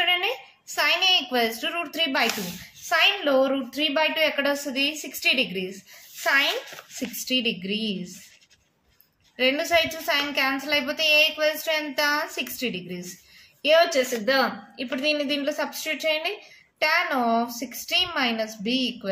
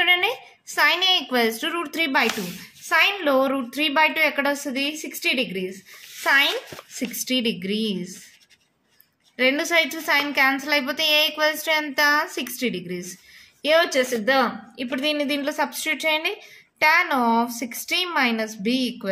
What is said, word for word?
చూడండి sin A equals to root three by two. Sin లో root three by two ఎక్కడ వస్తుంది? sixty degrees. Sin sixty degrees. రెండు sides sin cancel అయిపోతే A equals to ఎంత? sixty degrees. A వచ్చేసిద్దాం. ఇప్పుడు దీన్ని దీంట్లో సబ్స్టిట్యూట్ చేయండి. tan of sixty minus B equals